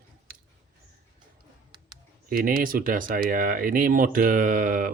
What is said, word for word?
Ini sudah saya, ini mode